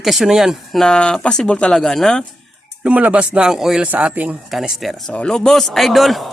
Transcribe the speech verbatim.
Kasi na yan na possible talaga na lumalabas na ang oil sa ating canister. So, low boss, idol.